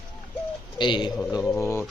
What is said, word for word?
এই হলো